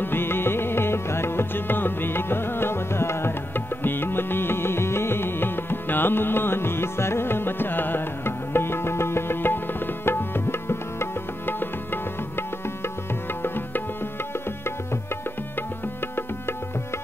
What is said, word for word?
बे कारोच बे गवतार नीमनी नाम मानी सर मचारा नीमनी